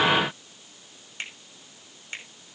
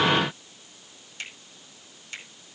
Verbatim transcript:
(no speech)